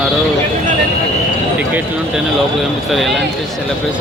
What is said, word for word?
టికెట్లు ఉంటేనే లోపల కనిపిస్తారు. ఎలాంటి సెలబ్రేషన్